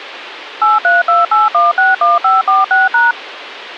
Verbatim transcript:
(no speech)